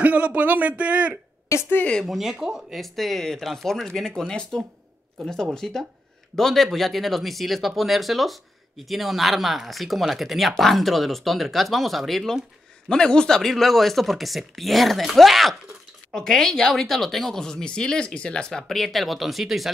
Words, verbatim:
No lo puedo meter. Este muñeco, este Transformers viene con esto, con esta bolsita, donde pues ya tiene los misiles para ponérselos. Y tiene un arma así como la que tenía Pantro de los Thundercats. Vamos a abrirlo. No me gusta abrir luego esto porque se pierden. ¡Ah! Ok, ya ahorita lo tengo con sus misiles y se las aprieta el botoncito y sale